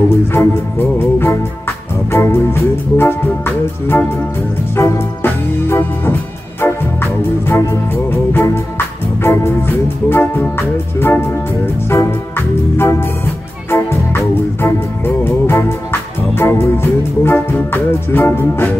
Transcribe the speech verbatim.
Always moving forward, I'm always in motion, perpetually dancing. Always moving forward, I'm always in motion, perpetually dancing. Always moving forward, I'm always in motion, perpetually dancing.